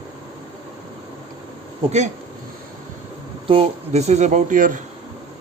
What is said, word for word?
Okay, so this is about your